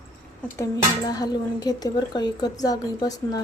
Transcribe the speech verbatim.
आता मी ह्याला हलवून घेते बरं का, एकच जागी बसणार